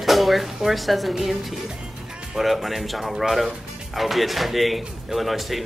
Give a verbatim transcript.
Total Workforce as an E M T. What up, my name is John Alvarado. I will be attending Illinois State